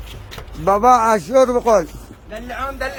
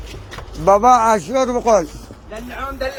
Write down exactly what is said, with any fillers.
بابا عاشور بقول دلعون دلعون